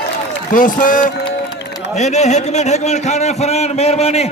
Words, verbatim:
दोस्तों एक मिनट एक मिनट खाना फरहान मेहरबानी।